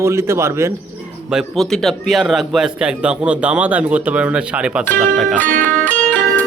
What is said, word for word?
নিতে পারবেন ভাই। প্রতিটা পেয়ার রাখবো আজকে একদম, কোনো দামাদামি করতে পারবেন না, সাড়ে পাঁচ হাজার টাকা।